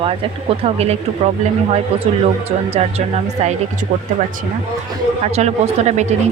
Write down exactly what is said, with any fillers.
আজ একটু কোথাও গেলে একটু প্রবলেমই হয়, প্রচুর লোকজন, যার জন্য আমি সাইডে কিছু করতে পারছি না। আর চলো পোস্তটা বেটে নিই।